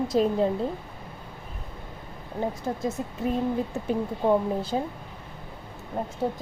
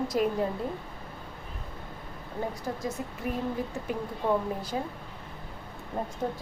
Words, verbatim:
Change అండి. Next వచ్చేసి cream with pink combination. Next వచ్చి